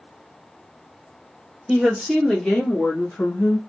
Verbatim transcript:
He had seen the game warden from whom